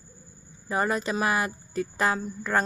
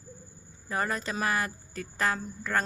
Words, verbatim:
เดี๋ยวเราจะมาติดตามรัง